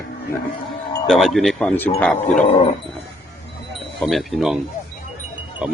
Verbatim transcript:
นะครับแต่ว่าอยู่ในความสุภาพที่เราคอมเมนต์พี่น้อง